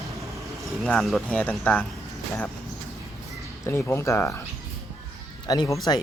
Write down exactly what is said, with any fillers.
งานรถแห่ต่างๆนะครับตอนนี้ผมกับอันนี้ผมใส่